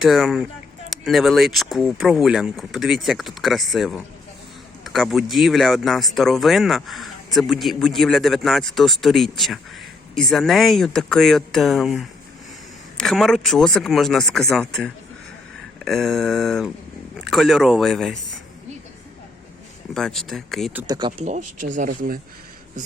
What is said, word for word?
невеличку прогулянку. Подивіться, як тут красиво. Така будівля, одна старовинна. Це будівля дев'ятнадцятого сторіччя. І за нею такий от е, хмарочосик, можна сказати. Е, кольоровий весь. Бачите, який. Тут така площа. Зараз ми